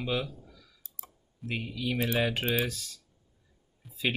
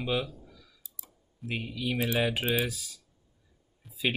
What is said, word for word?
number, the email address,